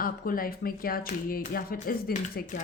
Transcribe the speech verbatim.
आपको लाइफ में क्या चाहिए या फिर इस दिन से क्या